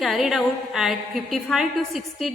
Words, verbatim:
carried out at fifty-five to sixty